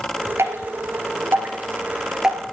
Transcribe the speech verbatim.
(no speech)